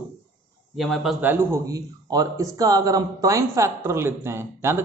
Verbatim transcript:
ये हमारे पास वैल्यू होगी। और इसका अगर हम प्राइम फैक्टर लेते हैं, ध्यान